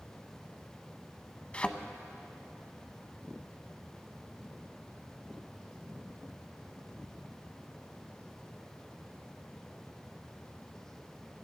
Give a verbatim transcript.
(no speech)